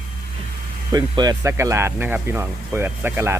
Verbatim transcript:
เพิ่งเปิดศักราชนะครับพี่น้องเปิดศักราช